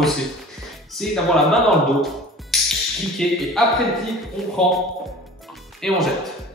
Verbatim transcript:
c'est d'avoir la main dans le dos, cliquer et après le clic, on prend et on jette.